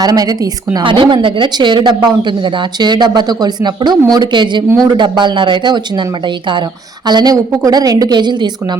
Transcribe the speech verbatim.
కారం అయితే తీసుకున్నాము. అదే మన దగ్గర చేరు డబ్బా ఉంటుంది కదా, చేరు డబ్బాతో కొలిసినప్పుడు మూడు కేజీ మూడు డబ్బాలన్నర అయితే వచ్చిందనమాట ఈ కారం. అలానే ఉప్పు కూడా రెండు కేజీలు తీసుకున్నాం.